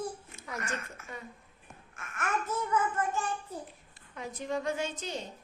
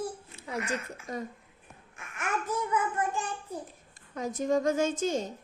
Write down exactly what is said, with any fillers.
आजी आजी बाबा जायचे आजी बाबा जायचे